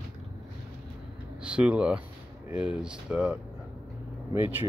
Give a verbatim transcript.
Sula is the matriarch